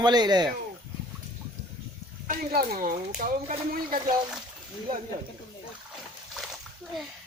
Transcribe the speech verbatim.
Mali deh. Ay lang ah, kaum ka mo yung gagawin.